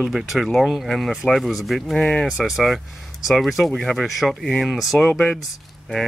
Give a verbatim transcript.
a little bit too long and the flavour was a bit eh, so-so. So we thought we'd have a shot in the soil beds.